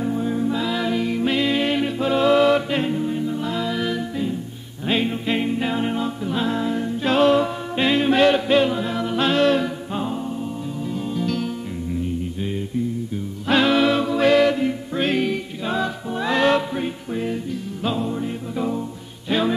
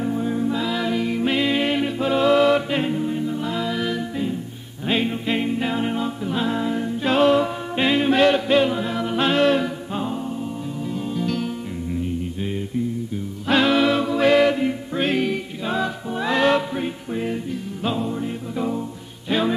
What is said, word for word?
We're mighty men that put old Daniel in the lion's den. An angel came down and locked the lion's jaw. Daniel made a pillow out of the lion's paw. And he said, if you go, I'll go with you, preach the gospel, I'll preach with you, Lord, if I go, tell me.